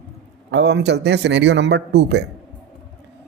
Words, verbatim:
अब हम चलते हैं सिनेरियो नंबर टू पे।